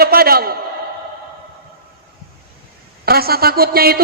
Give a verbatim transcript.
kepada Allah. Rasa takutnya itu